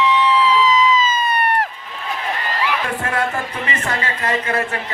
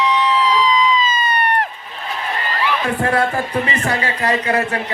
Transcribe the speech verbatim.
Sir आता तुम्ही सांगा काय करायचं.